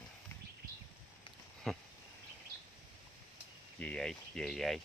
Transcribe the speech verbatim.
Gì vậy? Gì vậy?